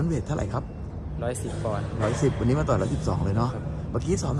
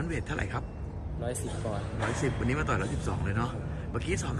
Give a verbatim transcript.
เวทเท่าไหร่ครับร้อยสิบปอนด์ร้อยสิบวันนี้มาต่อยร้อยสิบสองเลยเนาะเมื่อกี้ซ้อม